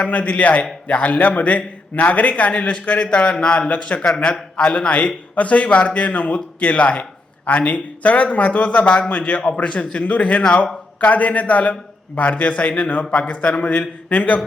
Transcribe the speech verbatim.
दिली आहे। या हल्ल्यामध्ये नागरिक आणि लष्करी तळांना लक्ष्य करण्यात आलं नाही असंही भारतीय नमूद केलं आहे। आणि सगळ्यात महत्त्वाचा भाग म्हणजे ऑपरेशन सिंदूर हे नाव का देण्यात आलं? भारतीय सैन्यानं पाकिस्तानमधील नेमक्या